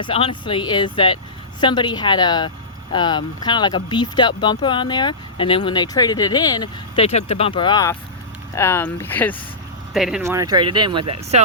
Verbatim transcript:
honestly is that somebody had a um, kind of like a beefed up bumper on there, and then when they traded it in, they took the bumper off um, because they didn't want to trade it in with it. So